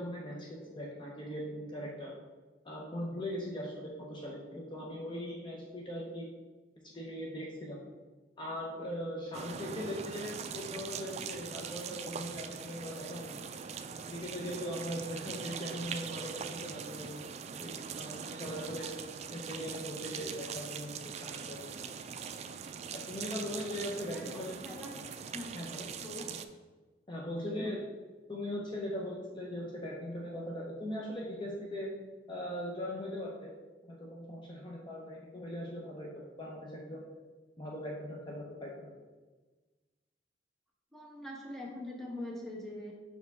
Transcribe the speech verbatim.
ধরনের ম্যাচ খেলছে দেখেন আর্জেন্টিনার বিরুদ্ধে আর একটা আহ, মনে ভুলে গেছি যে আসলে কত সালের দিকে, তো আমি ওই ম্যাচ দুইটা আর কি স্টেডিয়ামে গিয়ে দেখছিলাম। আর আহ, সামনে থেকে দেখতে বলতে হবে যে হচ্ছে তারপরে তো অন্য চ্যাম্পিয়ন করা দেখা হয়নি। ক্রিকেটে যেহেতু আমরা যে চ্যাম্পিয়নের ভালো খেলতে আসলে এই বাংলাদেশ খেলাটা করে স্টেডিয়ামে বলতে দেখা হয় না, খুব আনন্দ হচ্ছে। আর তুমি যেটা বললে যে হচ্ছে ব্যক্তিগত, হ্যাঁ হ্যাঁ, বলছি যে তুমি হচ্ছে যেটা বলছিলে যে হচ্ছে ব্যাডমিন্টনের কথাটা, তো তুমি আসলে বিকেএসপিতে জয়েন হইতে পারতে, হয়তো কোনো সমস্যার কারণে পারো নাই, কিন্তু হইলে আসলে ভালো হতো, বাংলাদেশ একজন ভালো ব্যাডমিন্টন খেলোয়াড় পাইতো হয়তো। এখন আসলে এখন যেটা হয়েছে যে